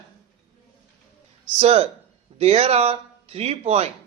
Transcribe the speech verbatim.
Sir, there are three points